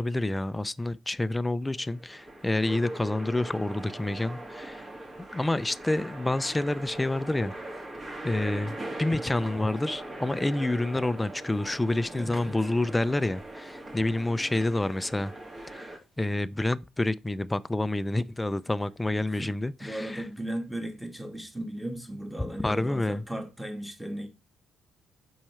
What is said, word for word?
Olabilir ya. Aslında çevren olduğu için eğer iyi de kazandırıyorsa oradaki mekan. Ama işte bazı şeylerde şey vardır ya. e, Bir mekanın vardır ama en iyi ürünler oradan çıkıyordur. Şubeleştiğin zaman bozulur derler ya. Ne bileyim o şeyde de var mesela. E, Bülent börek miydi, baklava mıydı, neydi adı tam aklıma gelmiyor şimdi. Bu arada Bülent Börek'te çalıştım biliyor musun? Burada Harbi Alanya'da mi? bazen part-time işlerine